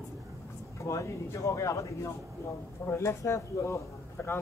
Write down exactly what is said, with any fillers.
你这个给哪个地方？我来来来，我这刚。